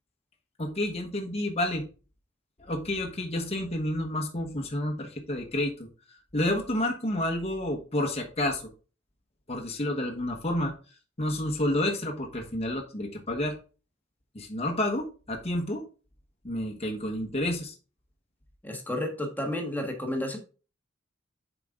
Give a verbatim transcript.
Ok, ya entendí, vale. Ok, ok, ya estoy entendiendo más cómo funciona una tarjeta de crédito. Lo debo tomar como algo por si acaso, por decirlo de alguna forma. No es un sueldo extra porque al final lo tendré que pagar. Y si no lo pago a tiempo, me caen con intereses. Es correcto. También la recomendación